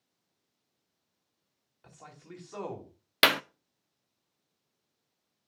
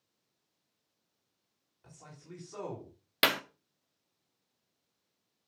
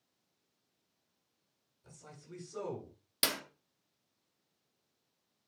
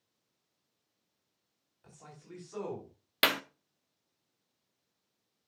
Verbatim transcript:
Precisely so.